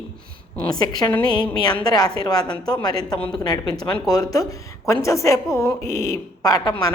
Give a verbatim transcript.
శిక్షణని మీ అందరి ఆశీర్వాదంతో మరింత ముందుకు నడిపించమని కోరుతూ కొంచెంసేపు ఈ పాఠం మన